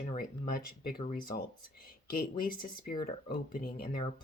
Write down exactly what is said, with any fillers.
generate much bigger results. Gateways to spirit are opening, and there are